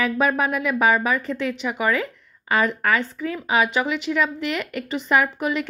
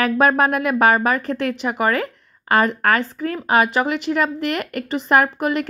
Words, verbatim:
একবার বানালে বারবার খেতে ইচ্ছা করে। আর আইসক্রিম আর চকলেট সিরাপ দিয়ে একটু সার্ভ করলে